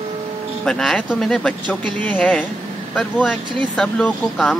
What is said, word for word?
बनाया तो मैंने बच्चों के लिए है, पर वो एक्चुअली सब लोगों को काम